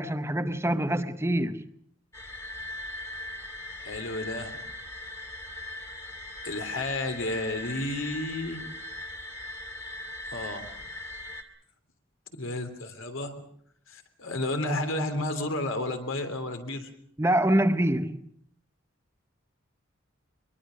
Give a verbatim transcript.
عشان الحاجات دي بتشتغل بالغاز كتير. حلو ده. الحاجة دي اه تجاه الكهرباء. انا قلنا الحاجة دي حجمها صغير ولا ولا كبير ولا كبير؟ لا قلنا كبير.